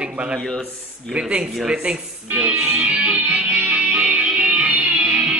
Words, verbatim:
banget. Gills, greetings, greetings.